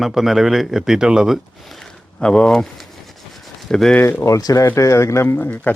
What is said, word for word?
ഇപ്പോൾ നിലവിൽ എത്തിയിട്ടുള്ളത്. അപ്പോൾ ഇത് ഹോൾസെയിലായിട്ട് ഏതെങ്കിലും